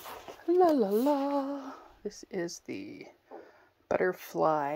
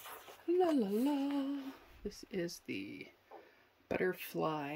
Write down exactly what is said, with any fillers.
La la la. This is the butterfly